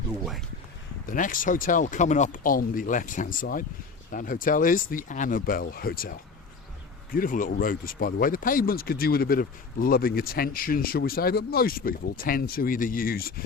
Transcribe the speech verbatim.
the way. The next hotel coming up on the left hand side, that hotel is the Annabelle Hotel. Beautiful little road this, by the way. The pavements could do with a bit of loving attention, shall we say, but most people tend to either use